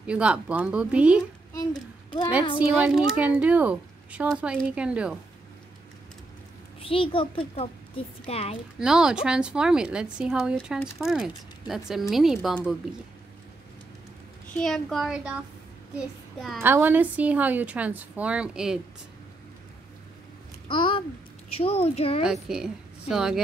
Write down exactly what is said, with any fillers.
You got Bumblebee? Mm-hmm. And the brown. Let's see what he can do. Show us what he can do. She go pick up this guy. No, transform it. Let's see how you transform it. That's a mini Bumblebee. Here, guard off this guy. I want to see how you transform it. Um, soldiers. Okay, so again.